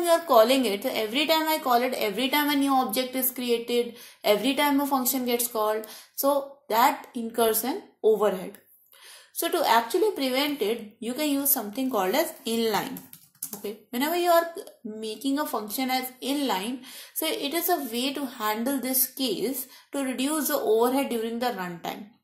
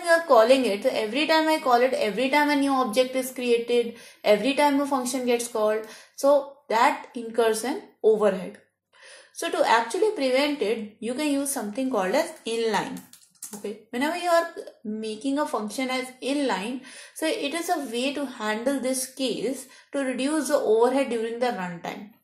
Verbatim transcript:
you are calling it, so every time I call it, every time a new object is created, every time a function gets called, so that incurs an overhead. So to actually prevent it, you can use something called as inline. Okay, whenever you are making a function as inline, so it is a way to handle this case to reduce the overhead during the runtime.